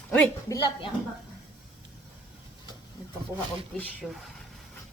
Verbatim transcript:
Uy, bilat yan. Nagpakuha og tissue.